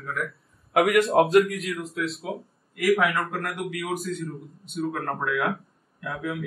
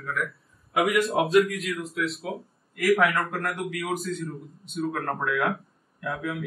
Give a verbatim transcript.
अभी just observe कीजिए दोस्तों, इसको ए फाइंड आउट करना है तो बी और सी शुरू शुरू करना पड़ेगा। यहाँ पे हम